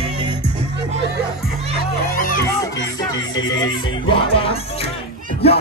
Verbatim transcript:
Rock, rock.